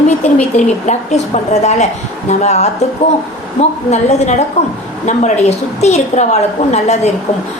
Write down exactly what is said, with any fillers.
திரும்பி திரும்பி திரும்பி ப்ராக்டிஸ் பண்ணுறதால நம்ம ஆற்றுக்கும் நல்லது நடக்கும், நம்மளுடைய சுற்றி இருக்கிறவாளுக்கும் நல்லது இருக்கும்.